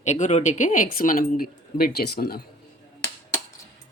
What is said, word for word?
Egg రోటీకి eggs మనం beat చేసుకుందాం.